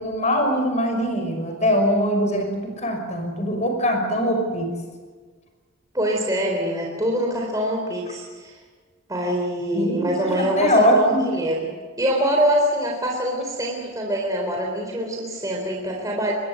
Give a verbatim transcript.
Eu mal uso mais dinheiro. Até ônibus é tudo cartão, tudo ou cartão ou Pix. Pois é, menina, tudo no cartão no Pix. Aí, mas E amanhã eu vou até sacar um ótimo. dinheiro. E eu moro assim, afastada do centro também, né? Eu moro a vinte minutos do centro, aí para trabalhar.